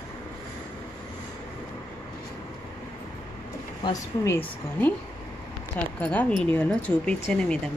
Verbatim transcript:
పసుపు వేసుకొని చక్కగా వీడియోలో చూపించిన విధంగా